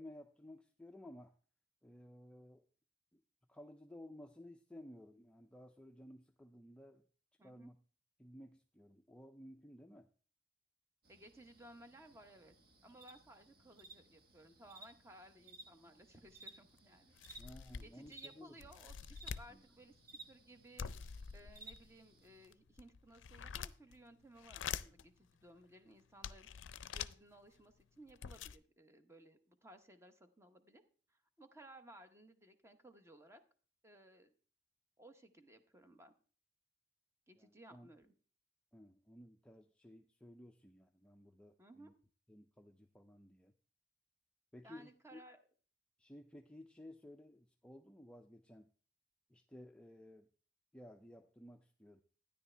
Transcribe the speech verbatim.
yaptırmak istiyorum ama e, kalıcı da olmasını istemiyorum. Yani daha sonra canım sıkıldığında Hı hı. çıkarmak, silmek istiyorum. O mümkün değil mi? E, geçici dönmeler var evet. Ama ben sadece kalıcı yapıyorum. Tamamen kararlı insanlarla çalışıyorum yani. Ha, onu Geçici yapılıyor. seviyorum. O birçok artık böyle sticker gibi e, ne bileyim e, Hint kınasıyla her türlü yöntemi var aslında geçici dönmelerin insanların gözünün alışması için yapılabilir. E, böyle bu tarz şeyler satın alabilir. Ama karar verdiğinde direkt ben kalıcı olarak e, o şekilde yapıyorum ben. Yani Geçici şu an yapmıyorum. ha, onu bir ters şey söylüyorsun yani. Ben burada Hı hı. benim yaptığım kalıcı falan diye. Peki Yani hiç karar şey peki hiç şey söyle oldu mu vazgeçen? İşte e, geldi yaptırmak istiyorum.